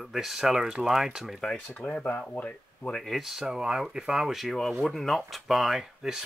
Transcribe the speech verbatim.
this seller has lied to me basically about what it what it is. So I, if I was you, I would not buy this